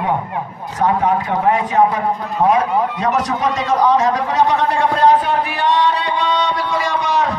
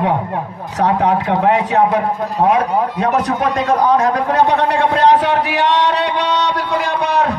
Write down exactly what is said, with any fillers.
सात आठ का मैच यहाँ पर और यहाँ पर सुपर टेकल ऑन है, बिल्कुल यहाँ पकड़ने का प्रयास और दिया, अरे वाह बिल्कुल यहाँ पर